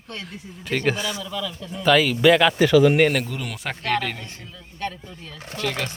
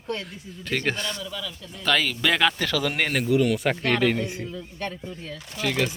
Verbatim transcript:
ঠিক আছে, তাই ব্যাগ আত্মীয় স্বজন নিয়ে এনে গুরুমো চাকরি এটাই নিয়েছি। ঠিক আছে।